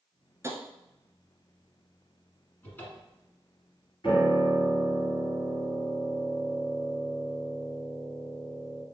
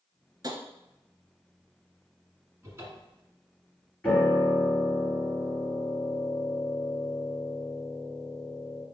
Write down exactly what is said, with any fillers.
(no speech)